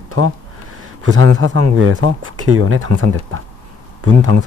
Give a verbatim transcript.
부산 사상구에서 국회의원에 당선됐다. 문 당선